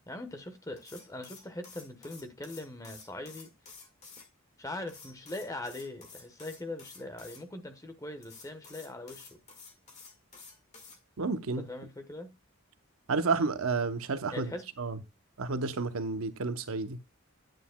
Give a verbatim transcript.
يا عم انت شفت شفت انا شفت حته من الفيلم بيتكلم صعيدي. مش عارف، مش لايقه عليه، تحسها كده مش لايقه عليه. ممكن تمثيله كويس بس هي مش لايقه على وشه. انت ممكن. فاهم الفكره؟ عارف احمد آه مش عارف يعني احمد تحس. داش اه احمد داش لما كان بيتكلم صعيدي.